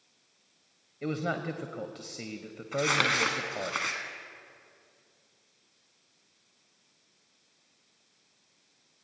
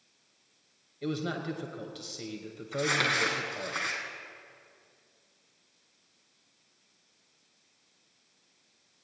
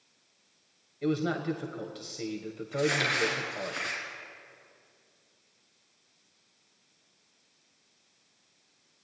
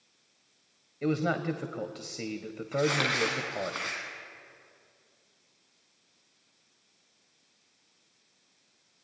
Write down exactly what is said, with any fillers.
It was not difficult to see that the third member of the party